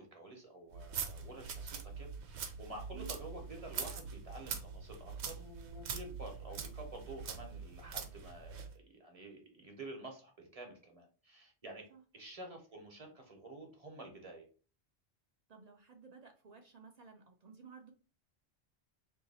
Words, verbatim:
الكواليس او ورش بسيطه كده، ومع كل تجربه جديده الواحد بيتعلم تفاصيل اكتر وبيكبر او بيكبر دوره كمان لحد ما يعني يدير المسرح بالكامل كمان. يعني صح. الشغف والمشاركه في العروض هم البدايه. طب لو حد بدأ في ورشة مثلا أو تنظيم عرض